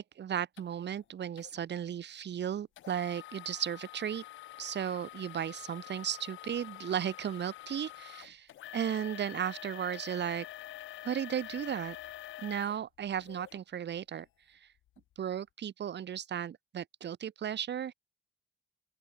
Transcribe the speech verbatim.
Like that moment when you suddenly feel like you deserve a treat, so you buy something stupid like a milk tea, and then afterwards you're like, why did I do that? Now I have nothing for later. Broke people understand that guilty pleasure.